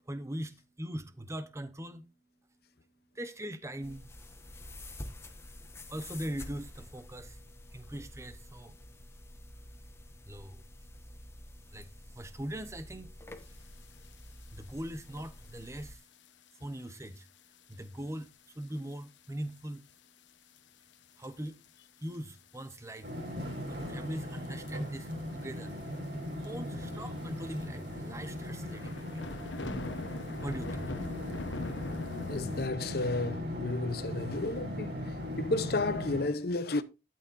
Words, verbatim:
When used, used without control, they steal time. Also, they reduce the focus, increase stress. So, low. Like for students, I think the goal is not the less phone usage. The goal should be more meaningful, how to use one's life. When families understand this together, phones stop controlling life and life starts living. What do you think? Yes, that's uh, beautifully said. And, you know, pe- people start realizing that you